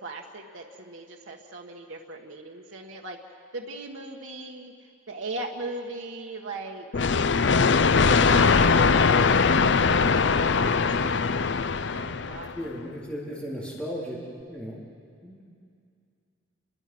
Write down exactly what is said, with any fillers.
classic that to me just has so many different meanings in it, like the Bee Movie, the Ant movie, like Yeah, if they're if they're nostalgic, you know?